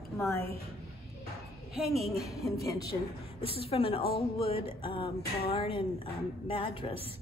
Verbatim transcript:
my hanging invention. This is from an old wood um, barn in um, Madras.